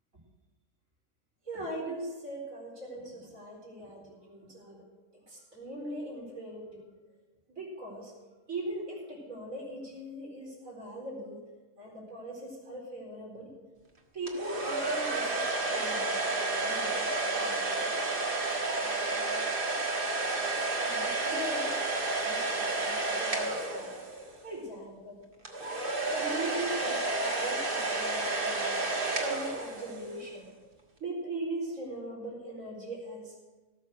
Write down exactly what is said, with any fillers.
Yeah, I do say culture and society attitudes are extremely influential because even if technology is available and the policies are favorable, people often resist change because this creates distrust and resistance. For example, communities that aren't prepared for thermal observation may previous renewable energy as